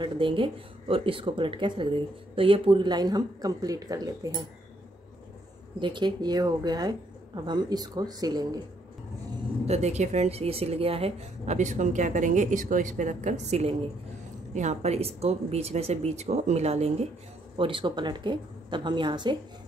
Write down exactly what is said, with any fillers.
पलट देंगे और इसको पलट के ऐसे रख देंगे। तो ये पूरी लाइन हम कंप्लीट कर लेते हैं। देखिए ये हो गया है, अब हम इसको सिलेंगे। तो देखिए फ्रेंड्स ये सिल गया है। अब इसको हम क्या करेंगे, इसको इस पर रख कर सिलेंगे। यहाँ पर इसको बीच में से बीच को मिला लेंगे और इसको पलट के तब हम यहाँ से